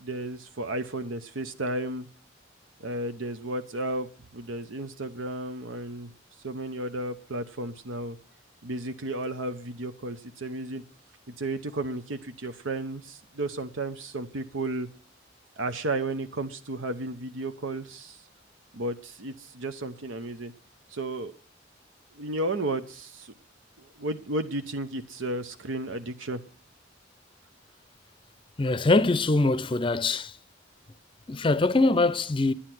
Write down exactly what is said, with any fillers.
There's for iPhone, there's FaceTime, uh, there's WhatsApp, there's Instagram, and so many other platforms now. Basically, all have video calls. It's amazing. It's a way to communicate with your friends. Though sometimes some people are shy when it comes to having video calls, but it's just something amazing. So, in your own words, what what do you think it's uh, screen addiction? Yeah, thank you so much for that. If you are talking about the